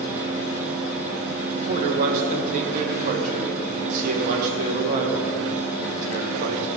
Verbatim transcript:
Porter watched them take their departure and see him watch their arrival and return from it.